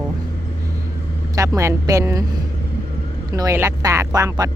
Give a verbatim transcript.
จะเหมือนเป็นหน่วยรักษาความปลอด